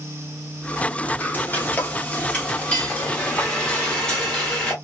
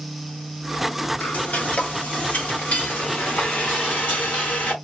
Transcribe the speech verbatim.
(no speech)